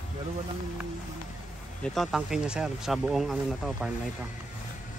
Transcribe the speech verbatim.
Dalawa lang. Ito, tangke niya sir, sa buong ano na to, farm na ito.